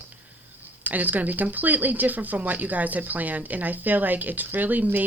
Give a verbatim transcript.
And it's going to be completely different from what you guys had planned. And I feel like it's really made